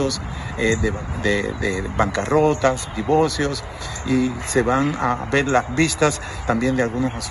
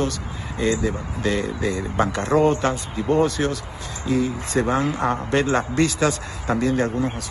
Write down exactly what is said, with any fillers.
Eh, de, de, de bancarrotas, divorcios, y se van a ver las vistas también de algunos asuntos.